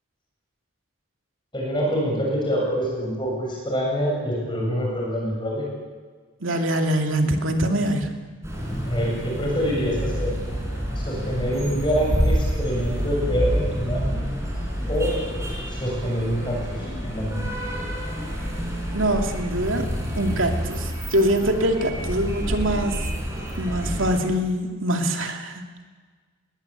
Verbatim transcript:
Hay una pregunta que te va a parecer un poco extraña y espero que me perdones, ¿vale? Dale, dale, adelante, cuéntame, a ver. A ver, ¿qué preferirías hacer? ¿Sostener un gran excremento de perro en tu mano o sostener un cactus en la mano? No, sin duda, un cactus. Yo siento que el cactus es mucho más, más fácil, más,